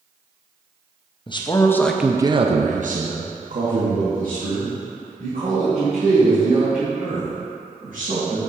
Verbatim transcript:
As far as I can gather, he said, coughing above the stream, you call it decay of the optic nerve, or something